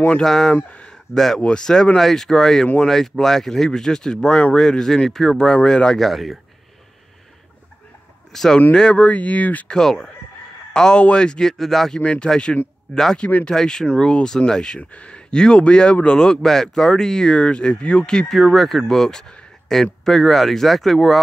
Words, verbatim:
One time that was seven eighths gray and one eighth black, and he was just as brown red as any pure brown red I got here. So never use color. Always get the documentation. Documentation rules the nation. You will be able to look back thirty years if you'll keep your record books and figure out exactly where I